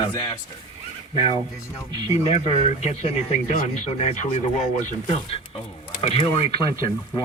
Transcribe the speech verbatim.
Disaster. Now, he never gets anything done, so naturally the wall wasn't built. Oh, wow. But Hillary Clinton